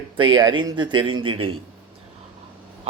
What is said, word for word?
அறிந்து தெரிந்திடு.